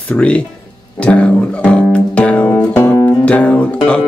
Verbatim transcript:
three, down, up, down, up, down, up.